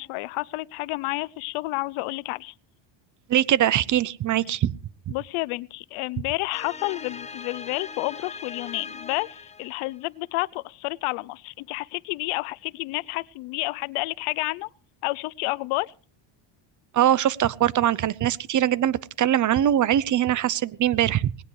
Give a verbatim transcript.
شوية، حصلت حاجة معايا في الشغل عاوزة اقولك عليها. ليه كده؟ احكيلي، معاكي. بصي يا بنتي، امبارح حصل زلزال في قبرص واليونان، بس الهزات بتاعته اثرت على مصر. انتي حسيتي بيه او حسيتي بناس حست بيه او حد قالك حاجة عنه او شفتي اخبار؟ اه، شفت اخبار طبعا، كانت ناس كتيرة جدا بتتكلم عنه، وعيلتي هنا حست بيه امبارح.